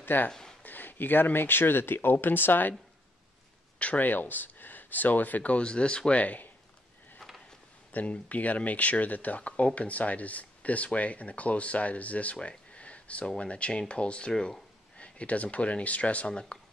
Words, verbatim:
that. You got to make sure that the open side trails. So if it goes this way, then you got to make sure that the open side is this way and the closed side is this way. So when the chain pulls through, it doesn't put any stress on the